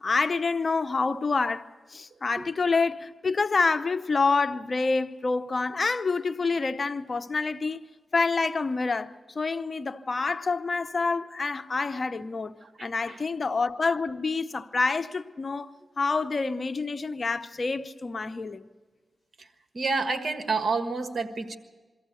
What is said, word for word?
I didn't know how to art- articulate because every flawed, brave, broken, and beautifully written personality felt like a mirror, showing me the parts of myself and I had ignored. And I think the author would be surprised to know how their imagination gap shapes to my healing. Yeah, I can uh, almost that picture